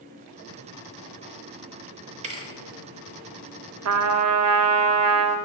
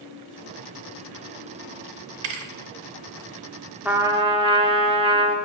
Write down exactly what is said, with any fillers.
(no speech)